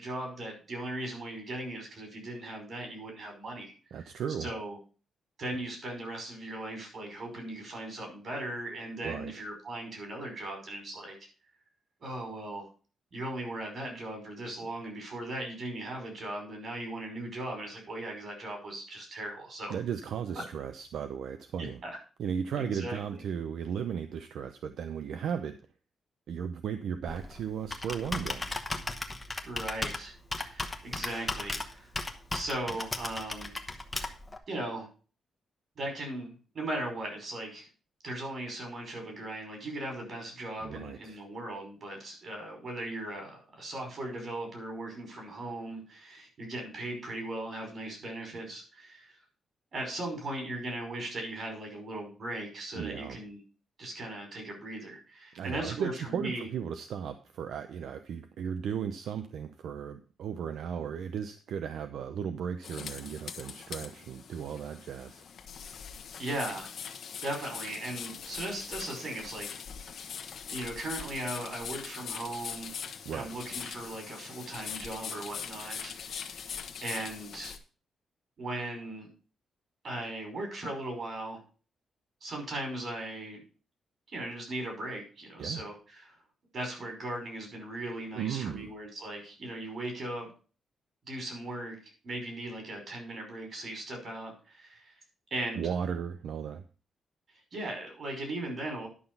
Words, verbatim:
job that the only reason why you're getting it is because if you didn't have that, you wouldn't have money. That's true. So then you spend the rest of your life like hoping you can find something better. And then Right. if you're applying to another job, then it's like, oh, well, you only were at that job for this long. And before that, you didn't even have a job. And now you want a new job. And it's like, well, yeah, because that job was just terrible. So, That just causes uh, stress, by the way. It's funny. yeah, You know, you try to get a job exactly. to eliminate the stress, but then when you have it, you're wait, you're back to uh, square one again. Right. Exactly. So, um, you know, that can no matter what, it's like there's only so much of a grind. Like you could have the best job in, Right. in the world, but uh, whether you're a, a software developer working from home, you're getting paid pretty well, have nice benefits. At some point, you're gonna wish that you had like a little break so that you Yeah. can just kind of take a breather. I And know. that's It's where it's for important for me, people to stop for, uh, you know, if you you're doing something for over an hour, it is good to have uh, little breaks here and there to get up and stretch and do all that jazz. yeah, definitely. And so that's that's the thing. It's like you know, currently I, I work from home and Right. I'm looking for like a full time job or whatnot. And when I work for a little while, sometimes I, you know, just need a break, you know. Yeah. So that's where gardening has been really nice for me, Mm. where it's like, you know, you wake up, do some work, maybe you need like a ten minute break, so you step out and Water and all that. yeah, like, and even then,